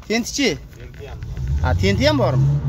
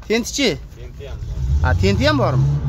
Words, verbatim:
Tentchi? Ha, tenti ham bormi?